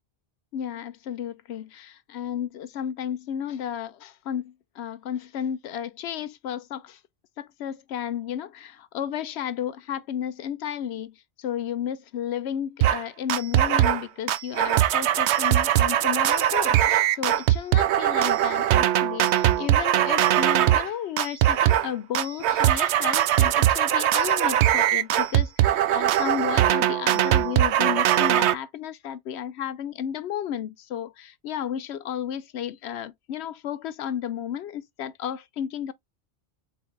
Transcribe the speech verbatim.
Yeah, absolutely. And sometimes, you know, the con- uh, constant uh, chase for suc- success can, you know, overshadow happiness entirely. So you miss living uh, in the moment because you are focusing on tomorrow too. So it should not be like that, actually. Even if you, you know, you are setting a goal for yourself, then it should be a limit for it because uh, somewhat or the other we will be missing the happiness that we are having in the moment. So yeah, we should always like uh, you know focus on the moment instead of thinking